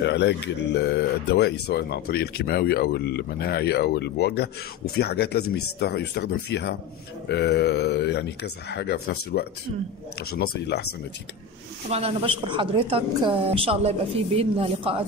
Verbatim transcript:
العلاج الدوائي سواء عن طريق الكيماوي او المناعي او الموجه، وفي حاجات لازم يستخدم فيها يعني كذا حاجه في نفس الوقت عشان نصل الى احسن نتيجه. طبعا انا بشكر حضرتك، ان شاء الله يبقى في بيننا لقاءات